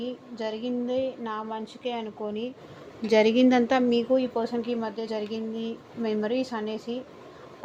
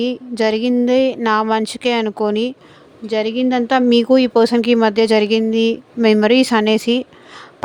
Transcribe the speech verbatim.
జరిగింది నా మంచికే అనుకొని జరిగిందంతా మీకు ఈ పర్సన్కి మధ్య జరిగింది మెమరీస్ అనేసి